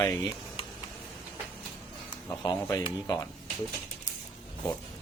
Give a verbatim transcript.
ไปอย่างนี้เราคล้องลงไปอย่างนี้ก่อนกด